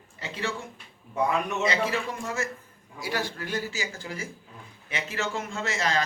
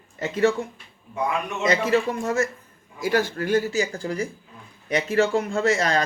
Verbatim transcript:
একই রকম একই রকম ভাবে এটা রিলে যদি একটা চলে যায় একই রকম ভাবে